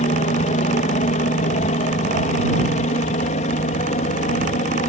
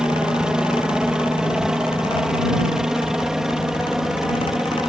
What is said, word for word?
(no speech)